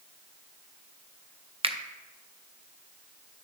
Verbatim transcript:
(no speech)